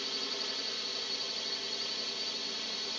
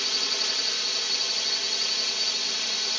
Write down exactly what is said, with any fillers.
(no speech)